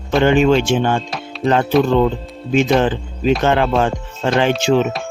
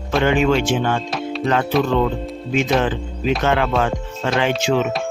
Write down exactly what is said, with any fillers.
Parli Vaijnath, Latur road, Bidar, Vikarabad, Raichur,